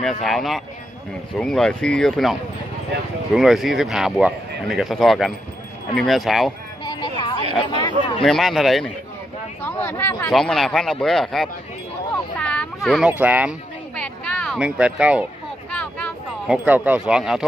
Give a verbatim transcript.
แม่สาวเนาะสูงร้อยสี่เยอะพี่น้องสูงร้อยสี่สิบห้าบวกอันนี้ก็ท่อๆกันอันนี้แม่สาวแม่สาวแม่ม่านเท่าไหร่นี่สองหมื่นห้าพันสองหมื่นห้าพันเอาเบอร์ครับศูนย์หกสามหนึ่งแปดเก้าหนึ่งแปดเก้าหกเก้าเก้าสองหกเก้าเก้าสองเอา